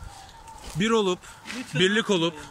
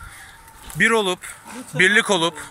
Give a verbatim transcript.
bir olup, lütfen birlik olup